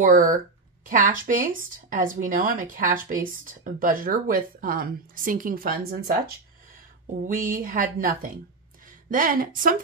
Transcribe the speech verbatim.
or cash-based. As we know, I'm a cash-based budgeter with um, sinking funds and such. We had nothing. Then something